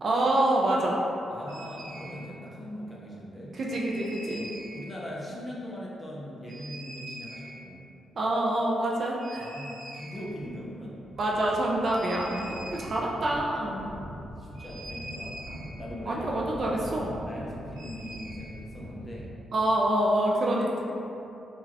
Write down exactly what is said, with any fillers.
아, 맞아. 아 그러면 이제 딱 한 분밖에 안 계시는데 그지, 그지, 그지. 우리나라 십 년 동안 했던 예능도 진행하셨고 어, 어, 맞아. 아 비디오핀인가 그러면? 맞아, 정답이야. 잘한다. 쉽지 않은 생각보다 나는 아니야, 원래 완전 잘했어. 나연석 피디님 생각했었는데 어, 어, 어, 그러니까.